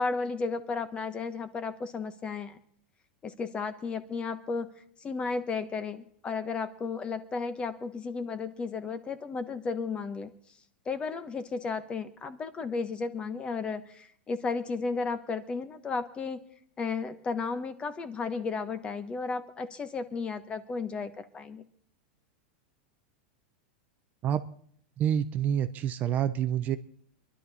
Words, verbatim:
पहाड़ वाली जगह पर आप ना जाएँ जहाँ पर आपको समस्याएँ आएँ। इसके साथ ही अपनी आप सीमाएँ तय करें और अगर आपको लगता है कि आपको किसी की मदद की ज़रूरत है, तो मदद ज़रूर माँग लें। कई बार लोग हिचकिचाते हैं, आप बिल्कुल बेझिझक माँगे और ये सारी चीज़ें अगर आप करते हैं ना, तो आपके अ, तनाव में काफ़ी भारी गिरावट आएगी और आप अच्छे से अपनी यात्रा को एन्जॉय कर पाएँगे। आपने इतनी अच्छी सलाह दी मुझे